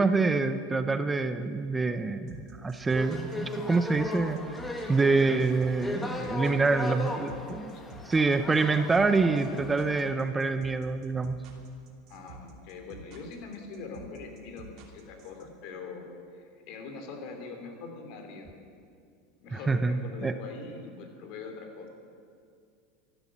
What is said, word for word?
más de tratar de, de hacer, ¿cómo se dice? De eliminar, la, sí, experimentar y tratar de romper el miedo, digamos. Ah, ok, bueno, yo sí también soy de romper el miedo con ciertas cosas, pero en algunas otras digo, mejor no me arriesgo, mejor, mejor lo dejo ahí y pues proveo otra cosa.